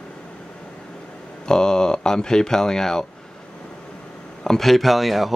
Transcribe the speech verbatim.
Uh, I'm PayPaling out. I'm PayPaling out.